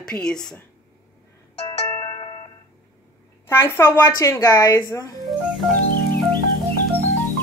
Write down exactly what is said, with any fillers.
Peace. Thanks for watching, guys.